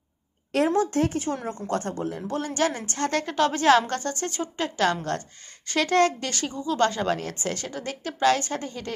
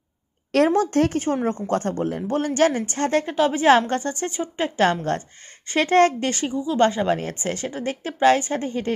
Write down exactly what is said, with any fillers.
এর মধ্যে কিছু অন্যরকম কথা বললেন। বললেন, জানেন ছাদে একটা টবে যে আম গাছ আছে, ছোট্ট একটা আম গাছ, সেটা এক দেশি ঘুঘু বাসা বানিয়েছে। সেটা দেখতে প্রায় ছাদে হেঁটে